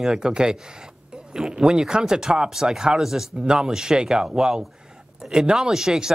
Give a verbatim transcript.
Like, okay, when you come to tops, like, how does this normally shake out? Well, it normally shakes